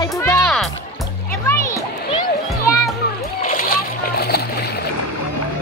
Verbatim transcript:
Туда.